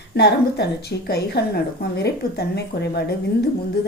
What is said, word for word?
நரம்பு தளர்ச்சி, கைகால் நடுக்கம், விரைப்பு தன்மை குறைபாடு, விந்து முந்துதல்